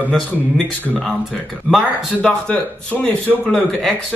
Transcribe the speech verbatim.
net zo goed niks kunnen aantrekken. Maar ze dachten, Sonny heeft zulke leuke exen.